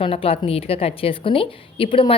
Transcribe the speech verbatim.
ఉన్న క్లాత్ నీట్గా కట్ చేసుకుని ఇప్పుడు